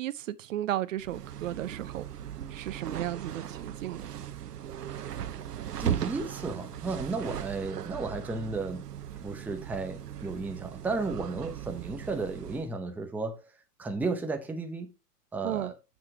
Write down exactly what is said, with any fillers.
第一次听到这首歌的时候是什么样子的情境呢？第一次嘛，嗯，那我还那我还真的不是太有印象，但是我能很明确的有印象的是说，肯定是在 K T V， 呃、嗯，